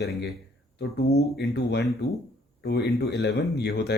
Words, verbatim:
करेंगे तो two into one two, two into eleven ये होता है